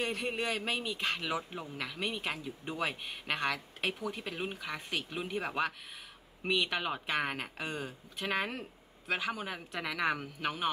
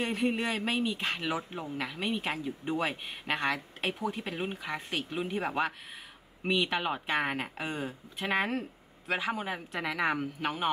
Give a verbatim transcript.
เรื่อยๆไม่มีการลดลงนะไม่มีการหยุดด้วยนะคะไอ้พวกที่เป็นรุ่นคลาสสิกรุ่นที่แบบว่ามีตลอดกาลอ่ะเออฉะนั้นถ้าโมจะแนะนำน้องๆ